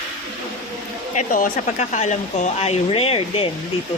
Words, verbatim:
Ito, sa pagkakaalam ko, ay rare din dito